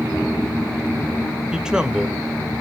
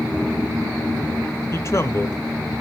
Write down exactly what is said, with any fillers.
He trembled.